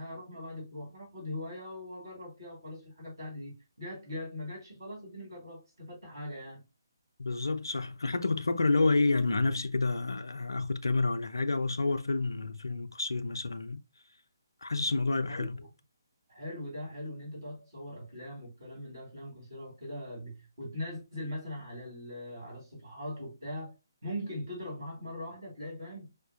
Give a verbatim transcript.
رُحنا وادي فروع، هاخد هواية وأجرّب فيها وخلاص في الحاجة بتاعتي دي، جات، جات، ما جاتش خلاص اديني جرّبت، استفدت حاجة يعني. بالظبط صح. انا حتى كنت بفكر اللي هو ايه يعني مع نفسي كده، اخد كاميرا ولا حاجه واصور فيلم فيلم قصير مثلا. حاسس الموضوع يبقى حلو. حلو. حلو ده، حلو ان انت تقعد تصور افلام والكلام من ده، افلام قصيره وكده ب- وتنزل مثلا على ال- على الصفحات وبتاع، ممكن تضرب معاك مره واحده تلاقي فاهم،